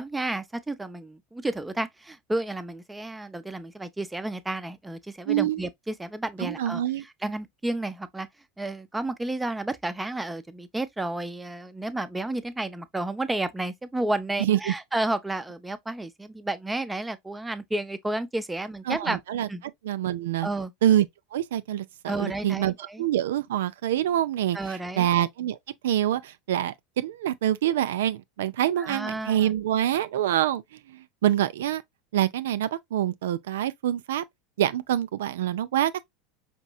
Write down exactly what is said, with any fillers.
Có nha, sao trước giờ mình cũng chưa thử ta? Ví dụ như là mình sẽ đầu tiên là mình sẽ phải chia sẻ với người ta này, ờ, chia sẻ với đồng Ừm. nghiệp, chia sẻ với bạn bè Đúng là, ờ, rồi. đang ăn kiêng này, hoặc là, ờ, có một cái lý do là bất khả kháng là, ờ, chuẩn bị Tết rồi, ờ, nếu mà béo như thế này là mặc đồ hông có đẹp này, sẽ buồn này, ờ, hoặc là, ờ, béo quá thì sẽ bị bệnh ấy, đấy là cố gắng ăn kiêng đi, cố gắng chia sẻ mình Đúng biết rồi, là đó là ừm, cách mà mình, ờ, ờ. từ chối sao cho lịch sự Ờ, này đấy, thì mà đấy, đấy. vẫn giữ hòa khí, đúng hông nè? Ờ, đấy. Và cái mẹo tiếp theo á là chính là từ phía bạn, bạn thấy món ăn bạn À. thèm quá, đúng hông? Mình nghĩ á là cái này nó bắt nguồn từ cái phương pháp giảm cân của bạn là nó quá gắt.